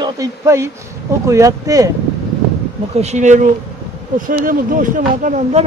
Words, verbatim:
ちょっといっぱい奥やってもう一回閉める。それでもどうしてもあかんなんだろう。